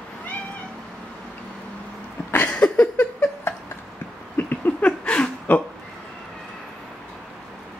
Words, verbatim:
어?